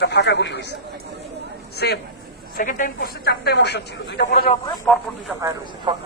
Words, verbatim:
ফাঁকা গুলি হয়েছে। সেম সেকেন্ড টাইম করছে, চারটা ইমোশন ছিল, দুইটা পড়ে যাওয়ার পরে পরপর দুইটা ফায়ার হয়েছে।